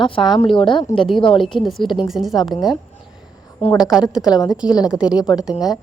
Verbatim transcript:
ஃபேமிலியோட இந்த தீபாவளிக்கு இந்த ஸ்வீட்டை நீங்கள் செஞ்சு சாப்பிடுங்க. உங்களோட கருத்துக்களை வந்து கீழே எனக்கு தெரியப்படுத்துங்க.